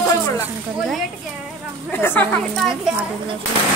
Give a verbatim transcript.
दर्शन करवा।